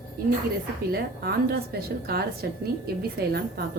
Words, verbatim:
இன்றைக்கி ரெசிப்பியில் ஆந்திரா ஸ்பெஷல் கார சட்னி எப்படி செய்யலான்னு பார்க்கலாம்.